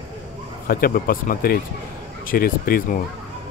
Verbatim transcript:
хотя бы посмотреть через призму